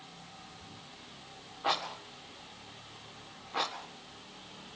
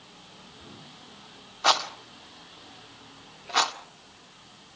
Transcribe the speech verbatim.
(no speech)